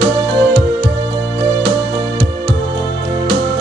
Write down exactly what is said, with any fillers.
(no speech)